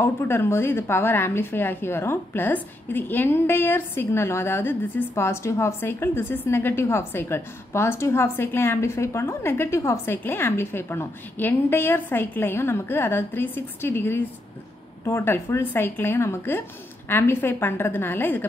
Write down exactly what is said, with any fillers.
output வரும்போது இது power amplify ஆகி வரும் பிளஸ் இது என்டையர் சிக்னலும் அதாவது this is positive half cycle this is negative half cycle positive half சைக்கிளை ஆம்பிளிஃபை பண்ணும் நெகட்டிவ் ஹாஃப் சைக்கிளை ஆம்பிளிஃபை பண்ணும் என்டையர் சைக்கிளையும் நமக்கு அதாவது three sixty decrease total full சைக்கிளையும் நமக்கு ஆம்பிளிஃபை பண்ணுறதுனால இதுக்கு